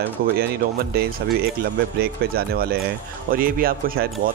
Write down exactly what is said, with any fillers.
को यानी Roman Reigns अभी एक लंबे ब्रेक पे जाने वाले हैं और ये भी आपको शायद बहुत